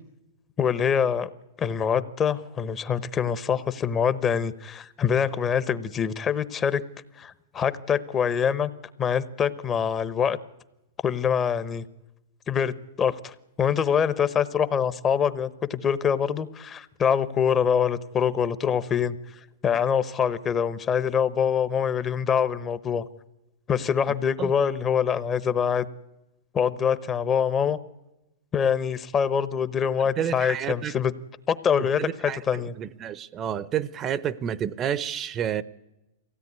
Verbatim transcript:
واللي هي المودة، ولا مش عارف الكلمة الصح، بس المودة يعني بينك وبين عيلتك بتزيد، بتحب تشارك حاجتك وأيامك مع عيلتك مع الوقت. كل ما يعني كبرت أكتر، وأنت صغير أنت بس عايز تروح مع أصحابك زي ما كنت بتقول كده برضو، تلعبوا كورة بقى ولا تخرجوا ولا تروحوا فين. يعني أنا وأصحابي كده، ومش عايز اللي هو بابا وماما يبقى ليهم دعوة بالموضوع. بس الواحد بيكبر بقى اللي هو لأ، أنا عايز أبقى قاعد بقضي وقت مع بابا وماما. يعني صحابي برضه بديلهم وقت ابتدت ساعات يعني، بس حياتك بتحط أولوياتك ابتدت في حتة حياتك ما تانية. تبقاش اه ابتدت حياتك ما تبقاش